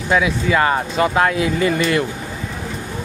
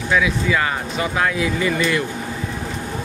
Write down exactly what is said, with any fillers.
diferenciado, só dá ele, Leleu.